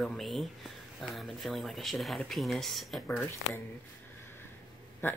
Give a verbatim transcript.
me um, and feeling like I should have had a penis at birth and not